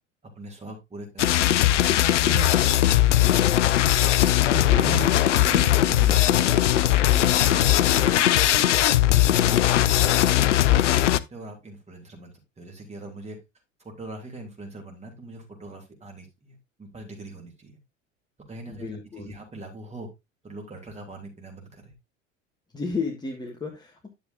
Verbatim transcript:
अपने शौक पूरे करने के लिए और आप इन्फ्लुएंसर बन सकते हो। जैसे कि अगर मुझे फ़ोटोग्राफ़ी का इन्फ्लुएंसर बनना है, तो मुझे फ़ोटोग्राफ़ी आनी चाहिए, मेरे पास डिग्री होनी चाहिए। तो कहीं न कहीं जब ये चीज़ बिल्कुल। यहाँ पे लागू हो, तो लोग गटर का पानी पीना बंद करें। जी, जी, बिल्कुल।